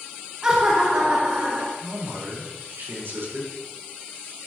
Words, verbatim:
No, mother, she insisted.